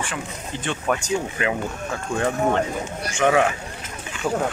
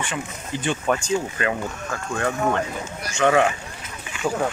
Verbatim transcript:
В общем, идет по телу прям вот такой огонь, жара. Только